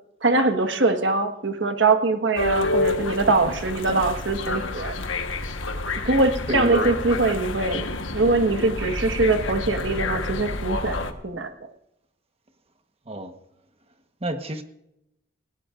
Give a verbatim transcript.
参加很多社交，比如说招聘会啊，或者是你的导师、你的老师等等。通过这样的一些机会，你会，如果你是只是试着投简历的话，其实评选挺难的。哦，那其实